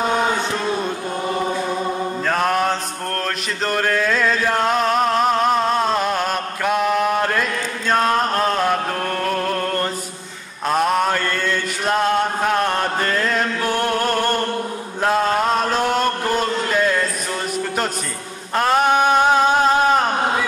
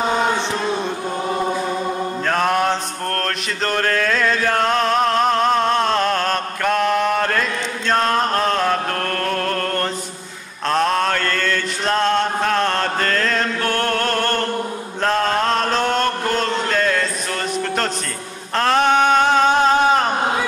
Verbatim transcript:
ajutor. Ne-a spus și durerea care ne-a adus aici la Hadembu, la locul de sus, cu toții.